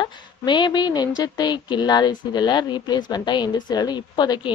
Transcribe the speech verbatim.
maybe நெஞ்சத்தை கில்லாத சீரியலை replace பண்ணிட்டா எந்த சீரியலும் இப்போதைக்கு